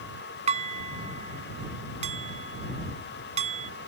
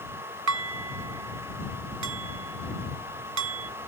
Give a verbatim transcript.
(no speech)